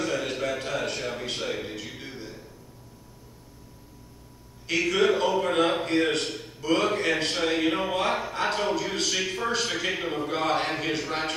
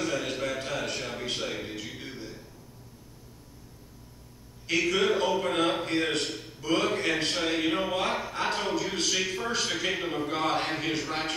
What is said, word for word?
that is baptized shall be saved. Did you do that? He could open up his book and say, you know what? I told you to seek first the kingdom of God and his righteousness.